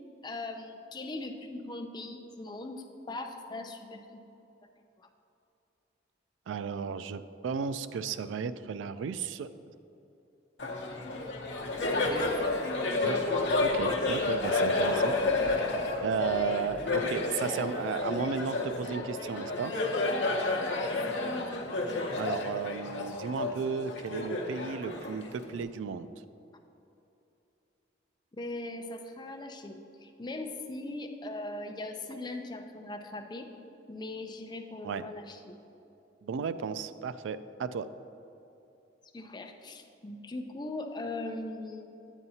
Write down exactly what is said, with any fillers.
Euh, quel est le plus grand pays du monde par sa superficie? D'après toi. Alors, je pense que ça va être la russe. Oui, ok, ok, bah, c'est intéressant. Euh, ok, ça c'est à, à moi maintenant de te poser une question, n'est-ce pas? Alors, euh, dis-moi un peu quel est le pays le plus peuplé du monde? Ben, ça sera la Chine. Même si euh, il y a aussi l'Inde qui est en train de rattraper, mais j'irai pour le Ouais, moment la Chine. bonne réponse, parfait. À toi. Super. Du coup, euh,